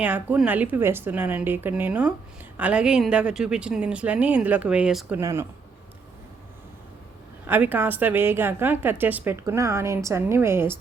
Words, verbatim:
ఆకు నలిపి వేస్తున్నానండి ఇక్కడ నేను. అలాగే ఇందాక చూపించిన దినుసులన్నీ ఇందులోకి వేసుకున్నాను. అవి కాస్త వేగాక కట్ చేసి పెట్టుకున్న ఆనియన్స్ అన్నీ వేసేస్తాను.